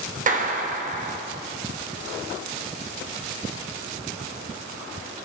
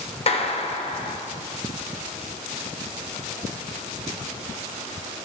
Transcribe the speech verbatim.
(no speech)